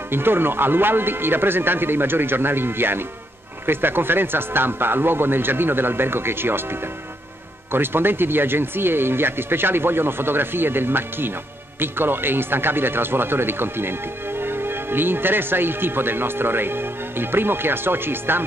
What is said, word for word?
Intorno all'Ualdi i rappresentanti dei maggiori giornali indiani. Questa conferenza stampa ha luogo nel giardino dell'albergo che ci ospita. Corrispondenti di agenzie e inviati speciali vogliono fotografie del macchino, piccolo e instancabile trasvolatore dei continenti. Gli interessa il tipo del nostro re, il primo che associ stampa